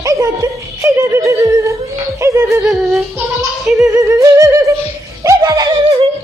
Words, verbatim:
Hey da da, hey da da da da da, hey da da da da da, hey da da da da da, hey da da da da da.